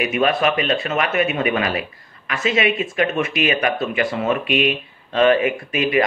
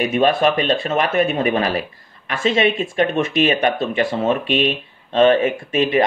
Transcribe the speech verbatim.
दिवा स्वाप हे लक्षण वातव्याधीमध्ये म्हणाले. असे ज्यावेळी किचकट गोष्टी येतात तुमच्यासमोर की एक ते